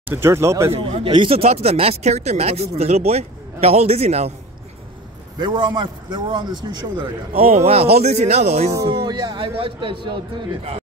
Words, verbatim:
The George Lopez. Are you still talking to the Max character, Max, the little boy? How old is he now? They were on my. They were on this new show that I got. Oh wow! How old is he now though? Oh yeah, I watched that show too.